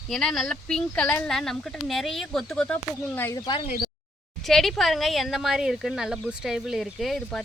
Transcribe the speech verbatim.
ஏன்னா நல்ல பிங்க் கலரில் நம்மக்கிட்ட நிறைய கொத்து கொத்தாக பூக்குங்க. இது பாருங்கள், இது செடி பாருங்கள் எந்த மாதிரி இருக்குதுன்னு, நல்ல புஷ் டைப்பில் இருக்குது. இது பார்த்து